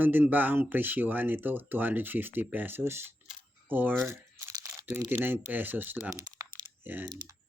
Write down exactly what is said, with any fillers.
Ano din ba ang presyuhan nito? two hundred fifty pesos or twenty-nine pesos lang. Yan.